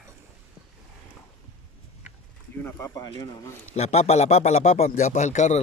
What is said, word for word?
Y una papa salió nada más. La papa, la papa, la papa. Ya pasa el carro.